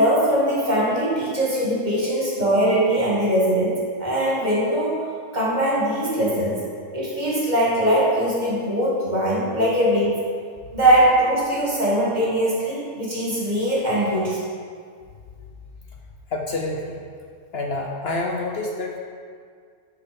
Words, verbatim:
Love from the family teaches you the patience, loyalty, and the resilience. And when you combine these lessons, it feels like life gives me both wine like a wings that proves you simultaneously, which is rare and beautiful. Absolutely. And uh, I have noticed that